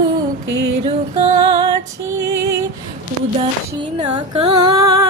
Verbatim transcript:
বুকের কাছে উদাসীন আকাশ